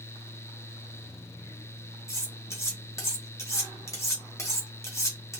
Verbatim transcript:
(no speech)